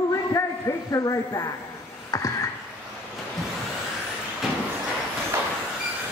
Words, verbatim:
Linte takes it right back.